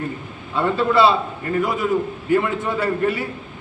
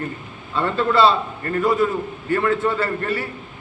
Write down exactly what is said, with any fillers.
అవంతా కూడా ఎన్ని రోజులు డిఎంఎన్హెచ్ఓ దగ్గరికి వెళ్ళి